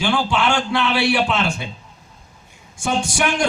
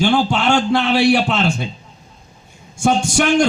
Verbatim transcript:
જેનો પાર જ ના આવે એ અપાર છે. સત્સંગ